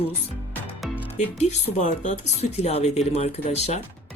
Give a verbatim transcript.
tuz ve bir su bardağı da süt ilave edelim arkadaşlar.